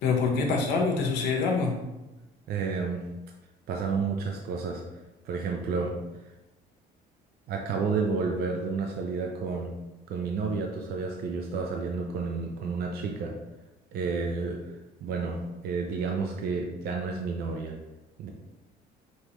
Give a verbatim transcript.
¿Pero por qué pasó algo? ¿Te sucedió algo? Eh, Pasaron muchas cosas. Por ejemplo, acabo de volver de una salida con, con mi novia. Tú sabías que yo estaba saliendo con, con una chica. Eh, bueno, eh, digamos que ya no es mi novia.